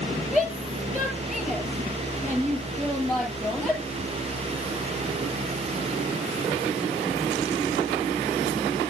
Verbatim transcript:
It's your penis. Can you fill my donut?